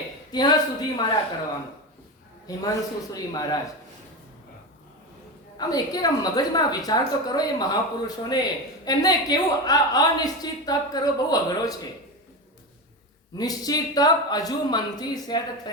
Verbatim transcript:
ત્યાં સુધી મારા કરવાનું. હિમાંશુ સુરી મહારાજ, આમ એક મગજમાં વિચાર તો કરો. એ મહાપુરુષોને એમને કેવું આ અનિશ્ચિત તપ કરવો બહુ અઘરો છે. નિશ્ચિત તપ હજુ મનથી સેટ